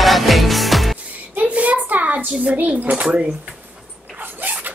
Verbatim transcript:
Parabéns. Tem que gastar de lourinha? Procura aí.